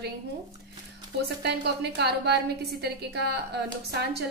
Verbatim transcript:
रही हूँ। हो सकता है इनको अपने कारोबार में किसी तरीके का नुकसान चल